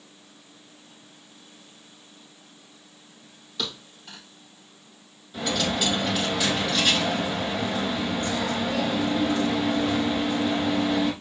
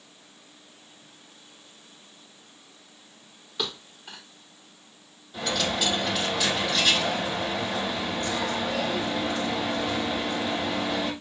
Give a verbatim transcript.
(no speech)